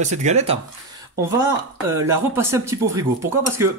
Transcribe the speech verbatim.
Cette galette, on va euh, la repasser un petit peu au frigo. Pourquoi? Parce que